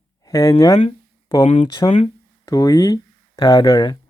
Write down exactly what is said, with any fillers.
해년, 봄춘, 두이, 가을